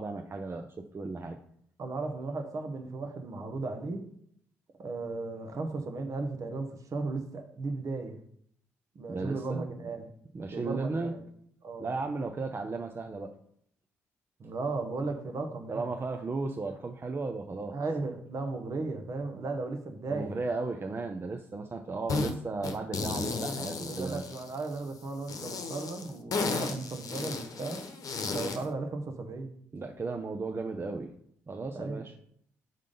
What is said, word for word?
بعمل حاجه سوفت وير ولا حاجه. انا اعرف من واحد صاحبي ان في واحد معروض عليه آه خمسة وسبعين ألف تقريبا في الشهر، لسه دي بدايه ده لسه ماشي لبنان. لا يا عم لو كده اتعلمها سهله بقى. اه بقول لك في رقم طالما فيها فلوس وارقام حلوه يبقى خلاص. ايوه لا مغريه فاهم. لا لو لسه بدايه مغريه قوي كمان، ده لسه مثلا في اه لسه بعد الجامعه لسه حياته كده. انا عايز انا بسمع له انت بتتفرج وانت بتتفرج وبتاع لو اتعرض عليه خمسة وسبعين لا كده الموضوع جامد قوي. خلاص يا باشا